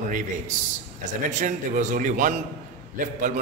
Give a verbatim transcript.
pulmonary veins. As I mentioned, there was only one left pulmonary